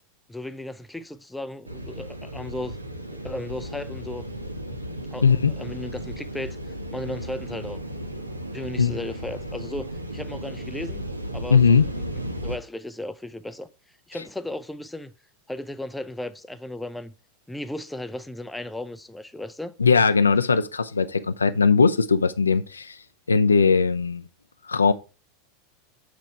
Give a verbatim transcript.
So wegen den ganzen Klicks sozusagen, äh, haben so ähm, so das Hype und so, Mhm. äh, mit den ganzen Clickbaits machen die noch 'n zweiten Teil drauf. Den habe ich nicht so sehr Mhm. gefeiert. Also so, ich habe ihn auch gar nicht gelesen, aber so, Mhm. wer weiß, vielleicht ist er auch viel, viel besser. Ich fand, das hatte auch so 'n bisschen halt Attack on Titan Vibes, einfach nur, weil man nie wusste halt, was in diesem einen Raum ist zum Beispiel, weißt du? Ja, genau, das war das Krasse bei Attack on Titan. Dann wusstest du, was in dem in dem Raum